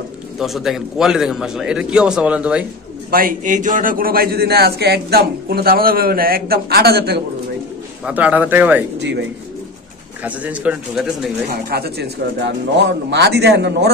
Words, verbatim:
দর্শক দেখেন কোয়ালিটি দেখেন মাশাআল্লাহ। এটা কি অবস্থা বলেন তো ভাই? ভাই এই জোড়াটা কোনো ভাই যদি না আজকে একদম কোনো দামাদামি হবে না, একদম আট হাজার টাকা পড়বে ভাই। মাত্র আট হাজার টাকা ভাই? জি ভাই। খাঁচা চেঞ্জ করে ঢোকাতেছ নাকি ভাই? হ্যাঁ খাঁচা চেঞ্জ করাতে। আর মাদি দেখেন না, নর